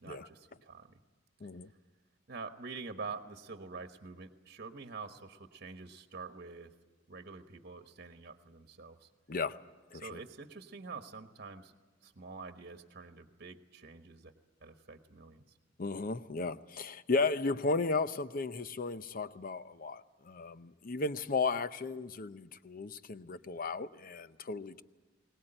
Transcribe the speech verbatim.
not yeah. just the economy. Mm-hmm. Now, reading about the civil rights movement showed me how social changes start with regular people standing up for themselves. Yeah, for so sure. It's interesting how sometimes small ideas turn into big changes that, that affect millions. Mm-hmm. Yeah. Yeah, you're pointing out something historians talk about a lot. Um, even small actions or new tools can ripple out and totally